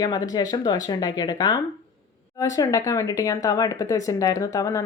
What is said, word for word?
അതിനുശേഷം ദോശ ഉണ്ടാക്കിയെടുക്കാം. ദോശ ഉണ്ടാക്കാൻ വേണ്ടിയിട്ട് ഞാൻ തവ അടുപ്പത്ത് വെച്ചിട്ടുണ്ടായിരുന്നു. തവ